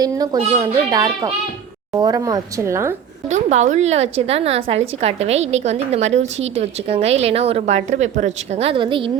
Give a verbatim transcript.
இன்னும் கொஞ்சம் வந்து டார்க்காக ஓரமாக வச்சிடலாம். இதுவும் பவுலில் வச்சு தான் நான் சளிச்சு காட்டுவேன். இன்றைக்கி வந்து இந்த மாதிரி ஒரு ஷீட் வச்சுக்கோங்க, இல்லைன்னா ஒரு பட்டர் பேப்பர் வச்சுக்கோங்க. அது வந்து இன்னும்